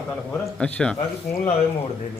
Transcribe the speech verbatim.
ਗੱਲ ਹੋਰ ਅੱਛਾ ਬਾਕੀ ਫੋਨ ਲਾਵੇ ਮੋੜ ਦੇ